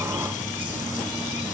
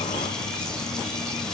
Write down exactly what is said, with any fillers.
(no speech)